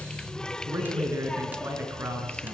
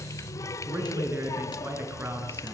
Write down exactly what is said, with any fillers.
Originally there had been quite a crowd assembled.